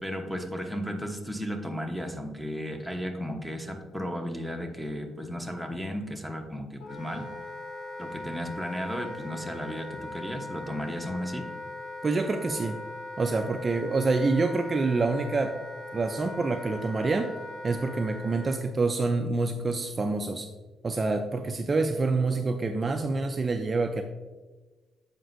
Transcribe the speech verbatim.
Pero pues, por ejemplo, entonces tú sí lo tomarías, aunque haya como que esa probabilidad de que pues no salga bien, que salga como que pues mal, lo que tenías planeado y pues no sea la vida que tú querías, ¿lo tomarías aún así? Pues yo creo que sí. O sea, porque, o sea, y yo creo que la única razón por la que lo tomaría es porque me comentas que todos son músicos famosos. O sea, porque si todavía si fuera un músico que más o menos sí le lleva, que